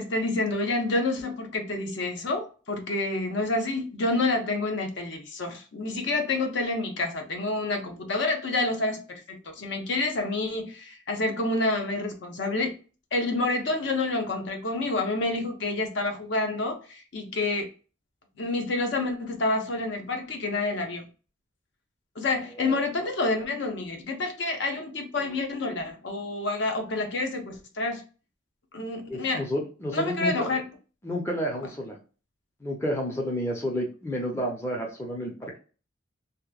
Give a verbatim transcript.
esté diciendo: "Oye, yo no sé por qué te dice eso, porque no es así. Yo no la tengo en el televisor, ni siquiera tengo tele en mi casa, tengo una computadora, tú ya lo sabes perfecto. Si me quieres a mí hacer como una mamá irresponsable, el moretón yo no lo encontré conmigo. A mí me dijo que ella estaba jugando y que misteriosamente estaba sola en el parque y que nadie la vio. O sea, el moretón es lo de menos, Miguel. ¿Qué tal que hay un tipo ahí viéndola o, haga, o que la quiere secuestrar? Mm, Pues Mira, nosotros, no me nosotros quiero nunca, enojar. nunca la dejamos sola. Nunca dejamos a la niña sola y menos la vamos a dejar sola en el parque.